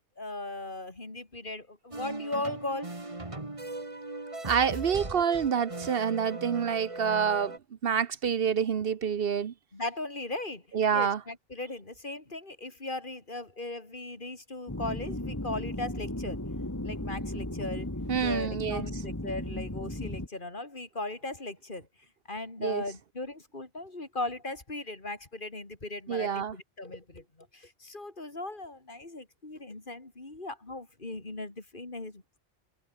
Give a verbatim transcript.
uh, Hindi period. What you all call? I we call that uh, that thing like uh, max period, Hindi period. That only, right? Yes, Yeah. back period. In the same thing. If we are re- uh, if we reach to college, we call it as lecture, like max lecture, the Hmm. economics Yes. lecture, like O C lecture and all. We call it as lecture. And uh, Yes. during school times, we call it as period, max period, Hindi period, Marathi Yeah. period, Tamil period, and all. So those all a nice experience, and we how in a diff- in a